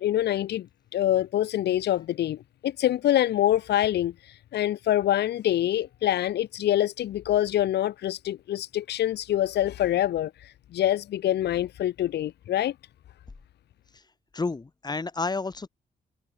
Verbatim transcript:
you know ninety uh, percentage of the day. It's simple and more filing, and for one day plan it's realistic because you're not restric- restrictions yourself forever. Just begin mindful today, right? True, and I also